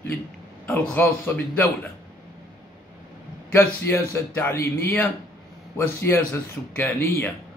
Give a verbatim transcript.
الخاصة بالدولة كالسياسة التعليمية والسياسة السكانية